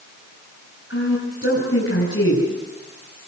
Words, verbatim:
I don't think I do.